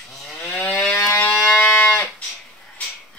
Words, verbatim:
(no speech)